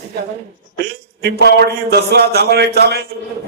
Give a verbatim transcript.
दीपावली दसरा झाला नाही चालेल,